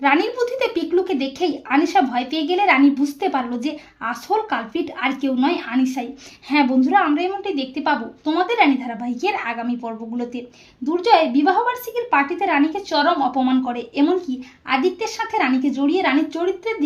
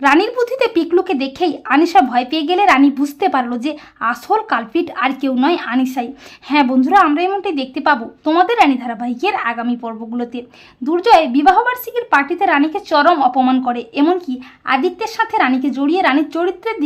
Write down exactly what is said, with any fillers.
রানীর বুদ্ধিতে পিকলুকে দেখেই আনিশা ভয় পেয়ে গেলে রানী বুঝতে পারলো যে আসল কালপিট আর কেউ নয়, আনিশাই। হ্যাঁ বন্ধুরা, আমরা এমনটাই দেখতে পাবো তোমাদের রানী ধারাবাহিকের আগামী পর্বগুলোতে। দুর্জয় বিবাহবার্ষিকীর পার্টিতে রানীকে চরম অপমান করে, এমনকি আদিত্যের সাথে রানীকে জড়িয়ে রানীর চরিত্রের